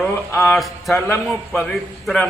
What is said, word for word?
ఆ స్థలము పవిత్రం.